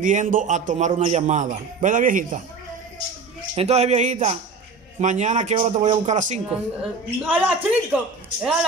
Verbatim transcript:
Yendo a tomar una llamada, ¿verdad, viejita? Entonces, viejita, mañana, ¿qué hora te voy a buscar? A las cinco. A las cinco.